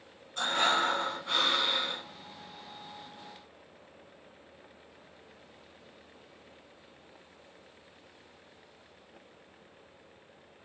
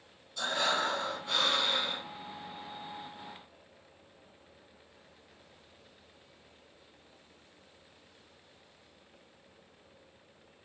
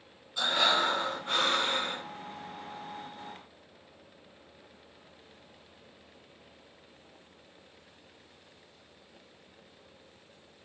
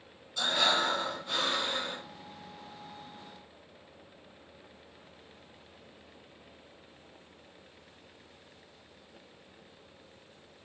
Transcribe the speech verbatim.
(no speech)